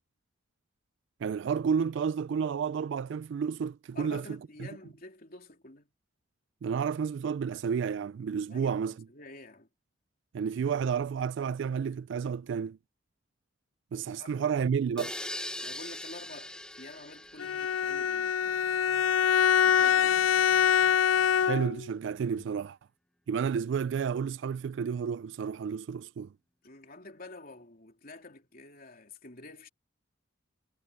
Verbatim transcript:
يعني الحوار كله انت قصدك كله على بعض اربع ايام في الاقصر تكون اربع لفيت ثلاث كل حاجة؟ ايام تلف الاقصر كلها. ده انا اعرف ناس بتقعد بالاسابيع يا عم، لا يا بالاسبوع عم، مثلا. اسابيع ايه يا عم؟ يعني في واحد اعرفه قعد سبع ايام قال لي كنت عايز اقعد تاني، بس حسيت ان لا الحوار هيمل بقى. انا بقول لك، انا اربع ايام عملت كل حاجه تتعمل هناك حرفيا، بجد والله. حلو، انت شجعتني بصراحه. يبقى انا الاسبوع الجاي هقول لاصحابي الفكره دي وهروح بصراحه الاقصر واسوان. مم، عندك بقى لو طلعت قبل كده اسكندريه في